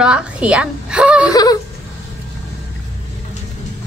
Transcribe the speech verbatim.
đó khỉ ăn.